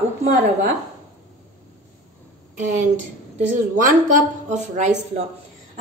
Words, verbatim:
upma rava, and this is one cup of rice flour.